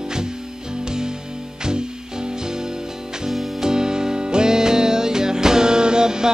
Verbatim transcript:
Well, you heard about